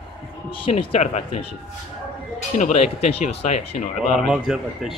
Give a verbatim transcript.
شنو تعرف عن التنشيف؟ شنو برأيك التنشيف الصحيح شنو عبارة عن؟ ما بجرب التنشيف.